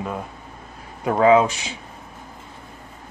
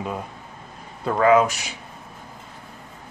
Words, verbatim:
the the Roush